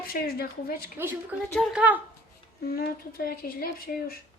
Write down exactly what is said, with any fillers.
Lepsze już dachóweczki. Mieliśmy wykonać czarka. No to to jakieś lepsze już.